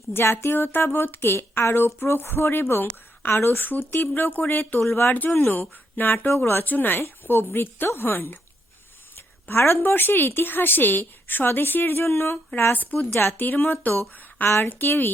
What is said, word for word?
জাতীয়তাবোধকে আরও প্রখর এবং আরও সুতীব্র করে তোলবার জন্য নাটক রচনায় প্রবৃত্ত হন। ভারতবর্ষের ইতিহাসে স্বদেশের জন্য রাজপুত জাতির মতো আর কেউই